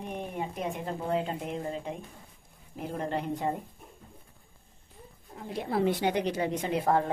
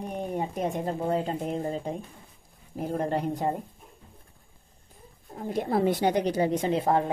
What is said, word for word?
అట్టిగా చేతకు పోయేటంటే ఏది కూడా పెట్టది, మీరు కూడా గ్రహించాలి. అందుకే మా మిషన్ అయితే ఇట్లా గీసండి ఫాల్